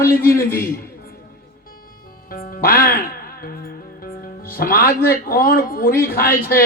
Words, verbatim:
લીધી નથી, પણ સમાજને કોણ પૂરી ખાય છે